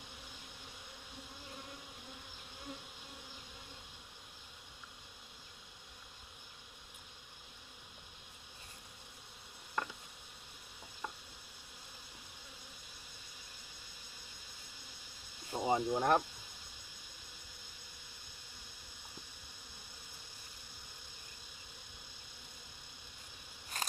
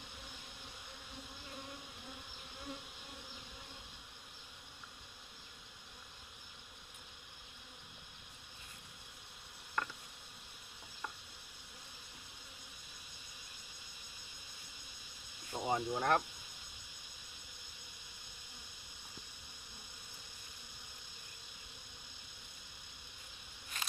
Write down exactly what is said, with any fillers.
ตัวอ่อนอยู่นะครับ